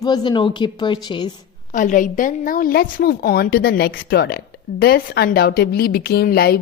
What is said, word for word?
was an okay purchase. Alright then, now let's move on to the next product. This undoubtedly became live